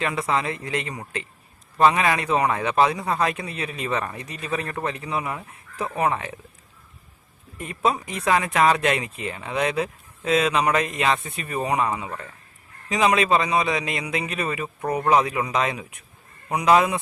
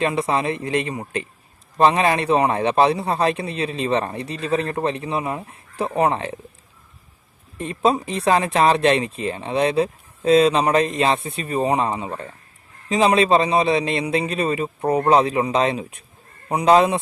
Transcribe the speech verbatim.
രണ്ട് സാധനം ഇതിലേക്ക് മുട്ടി. അപ്പോൾ അങ്ങനെയാണ് ഇത് ഓണായത്. അപ്പോൾ അതിന് സഹായിക്കുന്ന ഈ ഒരു ലിവറാണ്. ഇത് ഈ ലിവർ ഇങ്ങോട്ട് വലിക്കുന്നതുകൊണ്ടാണ് ഇത് ഓണായത്. ഇപ്പം ഈ സാധനം ചാർജായി നിൽക്കുകയാണ്. അതായത് നമ്മുടെ ഈ R C C B on ആണെന്ന് പറയാം. ഇനി നമ്മൾ ഈ പറയുന്ന പോലെ തന്നെ എന്തെങ്കിലും ഒരു പ്രോബ്ലം അതിലുണ്ടായെന്ന് വെച്ചു. ഉണ്ടാകുന്ന